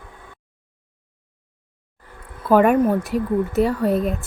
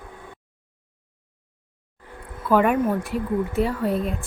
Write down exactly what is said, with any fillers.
কড়ার মধ্যে গুড় দেওয়া হয়ে গেছে।